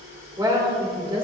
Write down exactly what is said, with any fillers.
Well, this